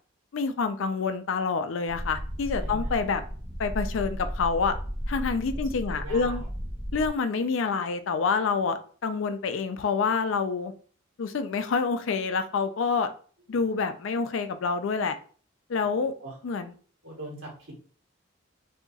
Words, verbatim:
มีความกังวลตลอดเลยอะค่ะ ที่จะต้องไปแบบ ไปเผชิญกับเขาอะ ทั้ง ๆ ที่จริง ๆ อะ เรื่อง เรื่องมันไม่มีอะไร แต่ว่าเราอะกังวลไปเอง เพราะว่าเรารู้สึกไม่ค่อยโอเค แล้วเขาก็ดูแบบไม่โอเคกับเราด้วยแหละ แล้วกลัว เหมือน กลัวโดนจับผิด